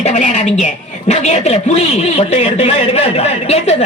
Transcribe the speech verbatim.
விளையாடாதீங்க. நான் வேகத்துல புலி எடுத்து